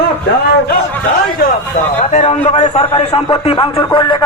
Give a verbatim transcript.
রাতের অন্ধকারে সরকারি সম্পত্তি ভাঙচুর করলে